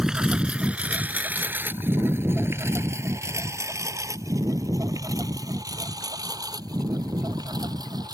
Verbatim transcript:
(no speech)